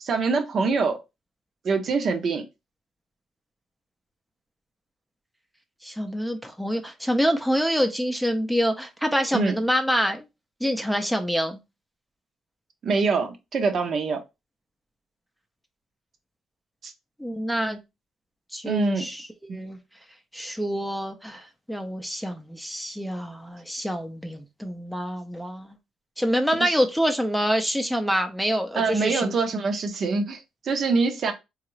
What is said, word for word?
小明的朋友有精神病。小明的朋友，小明的朋友有精神病，他把小明的妈妈认成了小明。没有，这个倒没有。那就是说，嗯、让我想一下，小明的妈妈，小明妈妈有做什么事情吗？没有，呃，就是、没有做什么事情，就是你想。